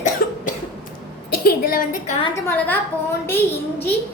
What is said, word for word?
இதில் வந்து காஞ்ச மிளகா, பூண்டு, இஞ்சி,